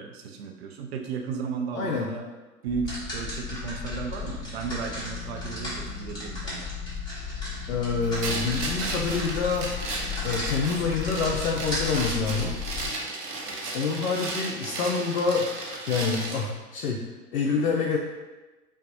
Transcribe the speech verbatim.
seçim yapıyorsun. Peki yakın zamanda Avrupa'da büyük ölçekli konserler var mı? Ben de belki bunu takip edeceğim. Ee, Bildiğim kadarıyla e, Temmuz ayında Ramstein konser olması lazım. Onun harici İstanbul'da yani ah, şey Eylül'de Mega